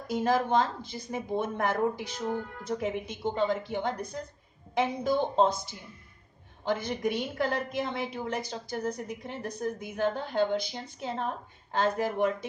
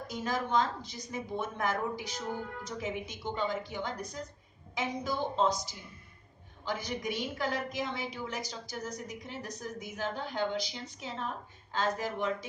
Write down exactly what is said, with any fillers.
Inner one जिसमें bone marrow tissue जो cavity को कवर किया हुआ, दिस इज एंडोऑस्टियम। और ये जो ग्रीन कलर के हमें ट्यूब लाइक स्ट्रक्चर जैसे दिख रहे हैं, this is these are the Haversian canal as they are vertical